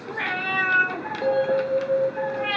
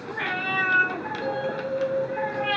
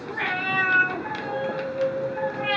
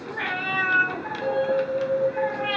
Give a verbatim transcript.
(no speech)